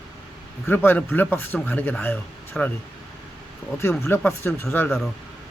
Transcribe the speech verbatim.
그럴 바에는 블랙박스 좀 가는 게 나아요. 차라리. 어떻게 보면 블랙박스 좀 저 잘 달어.